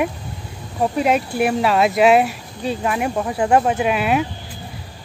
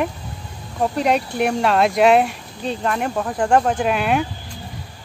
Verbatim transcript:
Copyright claim ना आ जाए, क्योंकि गाने बहुत ज़्यादा बज रहे हैं।